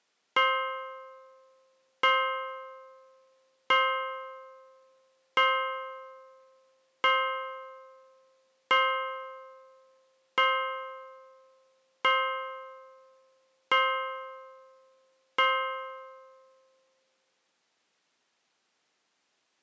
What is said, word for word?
(no speech)